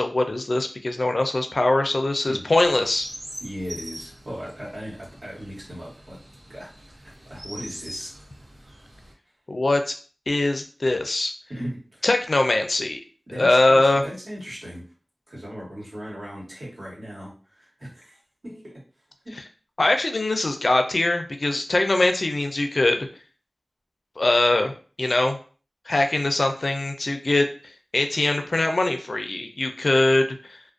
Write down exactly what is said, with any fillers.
what is this? Because no one else has power, so this is pointless. Yeah, it is. Oh, I I, I, I mixed them up. What, God, what is this? What is this? Technomancy. That's, uh, that's interesting, because I'm, I'm just running around tech right now. I actually think this is God tier, because Technomancy means you could, uh, you know, hack into something to get A T M to print out money for you. You could